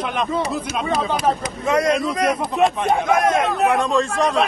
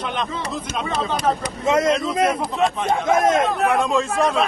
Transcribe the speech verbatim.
Nous